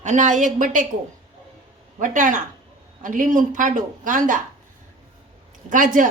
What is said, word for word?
અને આ એક બટેકો, વટાણા અને લીંબુ ફાડો, કાંદા, ગાજર